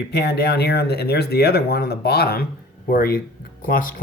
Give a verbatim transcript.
You pan down here, on the, and there's the other one on the bottom where you cross